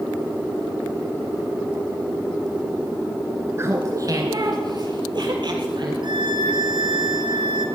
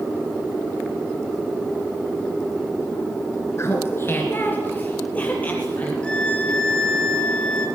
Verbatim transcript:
(no speech)